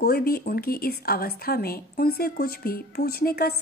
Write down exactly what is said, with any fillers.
कोई भी उनकी इस अवस्था में उनसे कुछ भी पूछने का